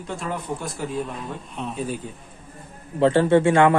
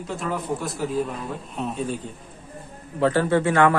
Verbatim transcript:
पे थोड़ा फोकस करिए भाई। हाँ ये देखिए बटन पे भी नाम